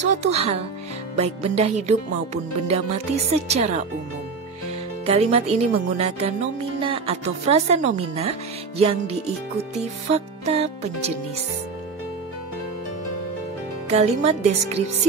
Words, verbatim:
suatu hal, baik benda hidup maupun benda mati secara umum. Kalimat ini menggunakan nomina atau frasa nomina yang diikuti fakta penjenis. Kalimat deskripsi